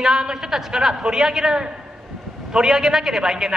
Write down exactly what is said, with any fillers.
沖縄の人たちから取り上げら取り上げなければいけない